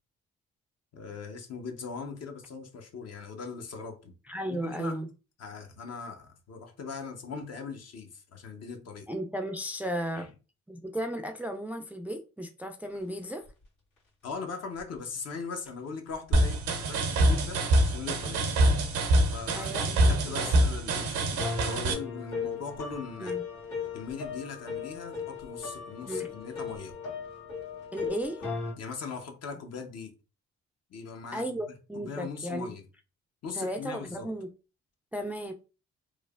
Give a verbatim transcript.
آه اسمه بيتزا وان كده، بس هو مش مشهور يعني، وده اللي استغربته. ايوه، المهم ايوه. آه انا رحت بقى، انا صممت اقابل الشيف عشان يديني الطريقه. انت مش مش بتعمل اكل عموما في البيت؟ مش بتعرف تعمل بيتزا؟ اه انا بعرف اعمل اكل، بس اسمعيني بس، انا بقول لك رحت بقى ايه، راجل الشيف ده عشان يقول لي الطريقه. ايوه. فاكتشفت بقى سر البيتزا. هو بيقول إن الموضوع كله ان مم. كميه الدقيق اللي هتعمليها تحطي نص نص مم. كميتها ميه. الايه؟ يعني مثلا لو هحط ثلاث كوبايات دقيق، يبقى معايا ايوه، كوبايه كوباية فهمتك ونص يعني. ميه، نص ثلاثة الكميه قدامهم. بالظبط. تمام.